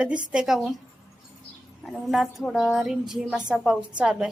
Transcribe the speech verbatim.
दिसते का ऊन आणि उन्हात थोडा रिमझिम असा पाऊस चालू आहे.